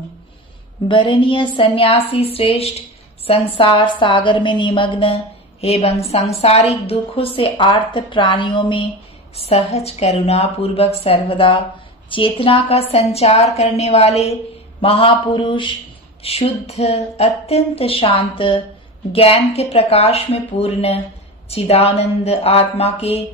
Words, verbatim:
वरणीय सन्यासी श्रेष्ठ, संसार सागर में निमग्न एवं सांसारिक दुखों से आर्त प्राणियों में सहज करुणा पूर्वक सर्वदा चेतना का संचार करने वाले महापुरुष, शुद्ध, अत्यंत शांत, ज्ञान के प्रकाश में पूर्ण चिदानंद आत्मा के